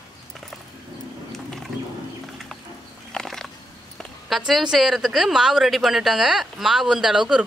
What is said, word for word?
கச்சையும் செய்கிறதுக்கு மாவு ரெடி பண்ணிட்டாங்க. மாவு இந்த அளவுக்கு இருக்கும்.